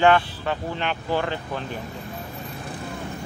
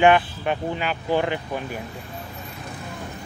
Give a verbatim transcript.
la vacuna correspondiente.